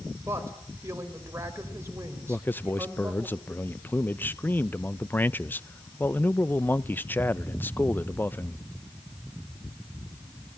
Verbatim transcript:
but feeling the drag of his wings, Ruckus the voiced birds of unruffled brilliant breeze. plumage screamed among the branches, while innumerable monkeys chattered and scolded above him.